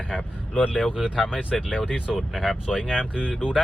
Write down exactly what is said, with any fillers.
นะครับรวดเร็วคือทำให้เสร็จเร็วที่สุดนะครับสวยงามคือดูได้